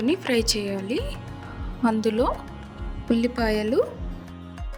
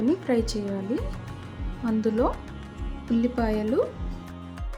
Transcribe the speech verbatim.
Fry చేయాలి. అందులో ఉల్లిపాయలు,